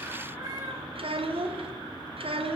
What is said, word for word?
Mommy, mommy.